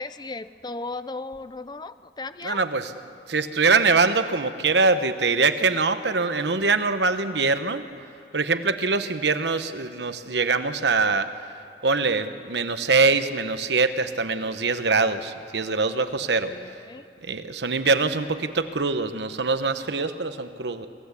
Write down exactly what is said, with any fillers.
y de todo, no, no, no, no te da miedo. Bueno, pues si estuviera nevando como quiera, te, te diría que no, pero en un día normal de invierno, por ejemplo, aquí los inviernos nos llegamos a, ponle, menos seis, menos siete, hasta menos diez grados, diez grados bajo cero. Eh, son inviernos un poquito crudos, no son los más fríos, pero son crudos.